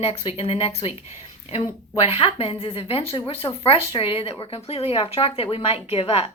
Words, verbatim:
next week and the next week. And what happens is eventually we're so frustrated that we're completely off track that we might give up.